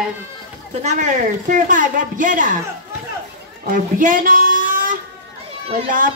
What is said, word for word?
The number thirty-five, Obiena. Obiena. Wala